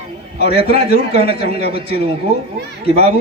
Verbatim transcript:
और इतना जरूर कहना चाहूंगा बच्चे लोगों को कि बाबू